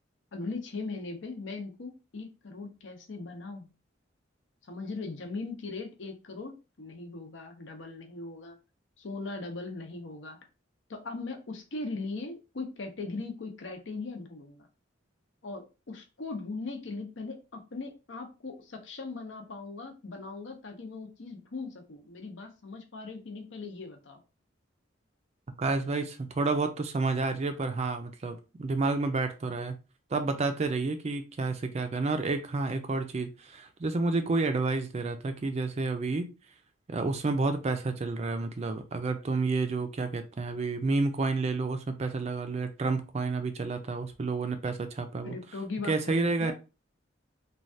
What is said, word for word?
अगले छह महीने पे मैं इनको एक करोड़ कैसे बनाऊं। समझ रहे हो, जमीन की रेट एक करोड़ नहीं होगा, डबल नहीं होगा, सोना डबल नहीं होगा। तो अब मैं उसके लिए कोई कैटेगरी, कोई क्राइटेरिया ढूंढूंगा, और उसको ढूंढने के लिए पहले अपने आप को सक्षम बना पाऊंगा बनाऊंगा ताकि मैं वो चीज ढूंढ सकूं। मेरी बात समझ पा रहे हो कि नहीं, पहले ये बताओ। आकाश भाई, थोड़ा बहुत तो समझ आ रही है, पर हाँ मतलब दिमाग में बैठ तो रहा है। तो आप बताते रहिए कि क्या से क्या करना है। और एक, हाँ, एक और चीज़, तो जैसे मुझे कोई एडवाइस दे रहा था कि जैसे अभी अ, उसमें बहुत पैसा चल रहा है, मतलब अगर तुम ये जो क्या कहते हैं अभी मीम कॉइन ले लो, उसमें पैसा लगा लो, या ट्रम्प कॉइन अभी चला था, उस पर लोगों ने पैसा छापा, वो क्रिप्टो की बात क्या कर सही रहे रहेगा? हो?